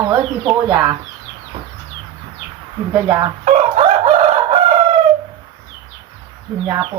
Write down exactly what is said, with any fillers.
เอ้ยพี่โพยากินแต่ยากินยาป